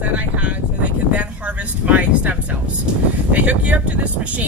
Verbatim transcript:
that I had so they could then harvest my stem cells. They hook you up to this machine.